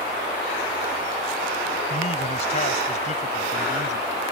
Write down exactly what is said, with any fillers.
Even his task was difficult and dangerous.